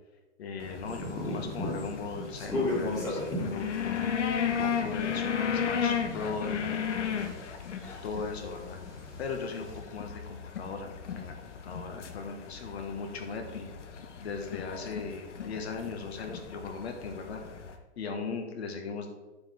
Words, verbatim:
Eh, no, yo juego más como Dragon Ball Z, todo eso, ¿verdad? Pero yo soy un poco más de computadora. En la computadora actualmente estoy jugando mucho Metin. Desde hace diez años, once años que yo juego Metin, ¿verdad? Y aún le seguimos